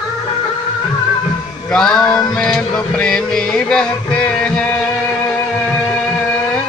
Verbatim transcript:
गाँव में दो प्रेमी रहते हैं।